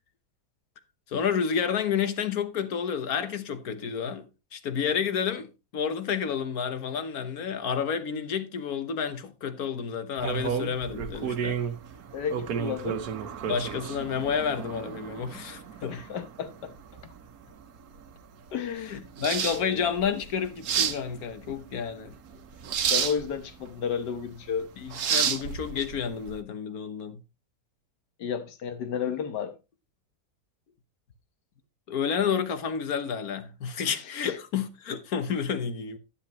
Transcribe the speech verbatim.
Sonra rüzgardan güneşten çok kötü oluyoruz. Herkes çok kötüydü o an. İşte bir yere gidelim orada takılalım bari falan dendi. Arabaya binilecek gibi oldu. Ben çok kötü oldum zaten. Arabayı da Hello, süremedim dönüşte. recording, Nereye gitti opening, lan? closing of Başkasına curtains. Memo'ya verdim arabayı Memo. Ben kafayı camdan çıkarıp gittim kanka. Çok yani. Sen o yüzden çıkmadın herhalde bugün dışarı. Ben bugün çok geç uyandım zaten bir de ondan. İyi yapmışsın ya, dinlenebildin mi bari? Öğlene doğru kafam güzeldi hala. on bir on iki gibi.